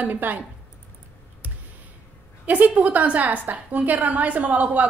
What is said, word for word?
päin. Ja sitten puhutaan säästä. Kun kerran maisemavalokuva